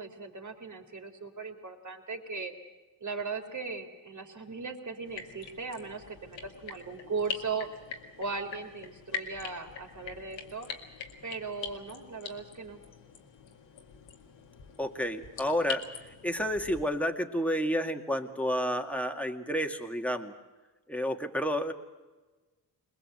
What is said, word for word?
dices, el tema financiero es súper importante, que la verdad es que en las familias casi no existe, a menos que te metas como a algún curso o alguien te instruya a saber de esto, pero no, la verdad es que no. Ok, ahora, esa desigualdad que tú veías en cuanto a, a- a ingresos, digamos, eh, o que, perdón,